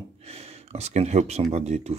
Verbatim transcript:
as can help somebody to